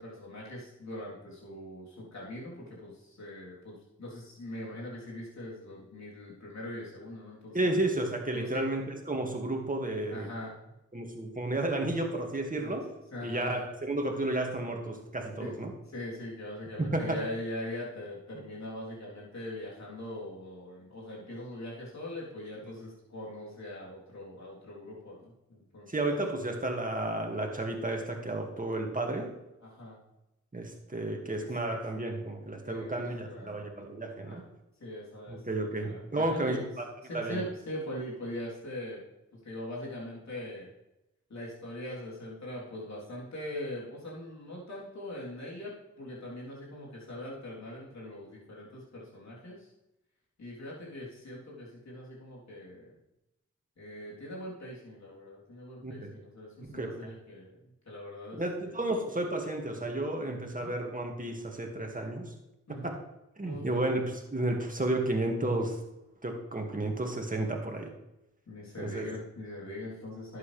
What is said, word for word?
personajes durante su su camino, porque, pues, eh, pues, no sé s me imagino que sí viste lo mi el primero y el segundo, ¿no? Sí, Entonces sí, sí, o sea, que entonces literalmente es como su grupo de Ajá. como su comunidad del anillo, por así decirlo, y ya Ajá. segundo capítulo ya están muertos casi Sí, todos, ¿no? sí, sí, que básicamente ya ya ella te termina básicamente viajando, o sea, empieza su viaje sola y, pues, ya entonces conoce a otro a otro grupo, ¿no? Sí, Entonces ahorita, pues, ya está la la chavita esta que adoptó el padre Ajá. este, que es nueva también, como que la está Sí, educando y ya se la va a llevar de viaje, ¿no? Ajá. Sí, eso es. Okey, okey. No, No, que entonces, sí sí sí, pues, y pues, ya, este, pues, te digo, básicamente la historia se centra, pues, bastante, o sea, no tanto en ella, porque también así como que sabe alternar entre los diferentes personajes. Y fíjate que siento que sí tiene así como que, eh, tiene buen pacing, la verdad, tiene buen Okey, pacing. O sea, sí es okey, una okey. serie que que la verdad, De de este todos modos, soy paciente, o sea, yo empecé a ver One Piece hace tres años. Ujú. Y voy en el epi en el episodio quinientos, creo como quinientos sesenta por ahí. Ni se diga, Entonces ni se diga, entonces ahí